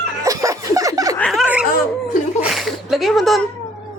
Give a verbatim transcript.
Lagay mo doon.